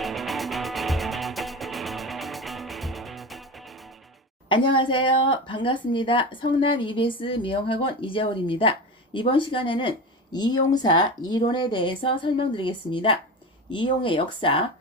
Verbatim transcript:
안녕하세요. 반갑습니다. 성남 이비에스 미용학원 이재월입니다. 이번 시간에는 이용사 이론에 대해서 설명드리겠습니다. 이용의 역사,